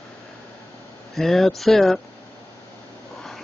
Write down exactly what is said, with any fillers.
That's it.